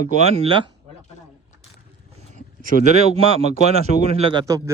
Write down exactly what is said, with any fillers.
Magkuhan nila. So dere ugma magkuhan na sugo na sila atop.